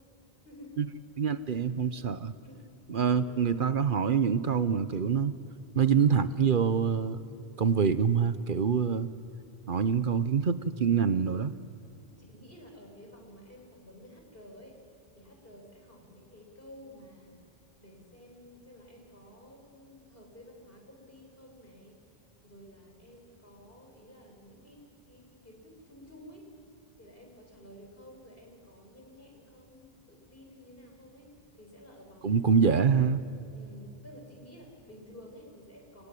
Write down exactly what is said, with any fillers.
Ừm, tiếng Anh thì em không sợ. Ờ, người ta có hỏi những câu mà kiểu nó nó dính thẳng vô ờ, công việc không ha? Kiểu ờ, hỏi những câu kiến thức cái chuyên ngành rồi đó. Chị nghĩ là ở cái vòng mà em phỏng vấn với hát rờ ấy thì hát rờ sẽ hỏi những cái câu mà để xem xem là em có hợp với văn hóa công ty không này, rồi là em có ý là những cái cái kiến thức chung chung ấy thì là em có trả lời được không, rồi em có nhanh nhẹn không, tự tin hay như nào không ấy, thì sẽ là ở vòng Cũng cũng dễ ha. ừ, tức là chị nghĩ là bình thường ấy thì sẽ có